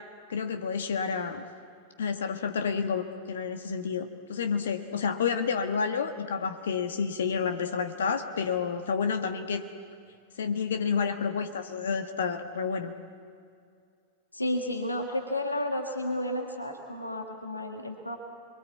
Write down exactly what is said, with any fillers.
creo que podés llegar a, a desarrollarte re bien como profesional en ese sentido. Entonces, no sé, o sea, obviamente evalúalo y capaz que decidís seguir en la empresa en la que estás, pero está bueno también que sentir que tenés varias propuestas, o sea, está re bueno. Sí, sí, no, creo que la verdad sí me voy a lanzar como a tomar el, el prop